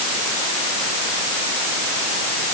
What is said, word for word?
(no speech)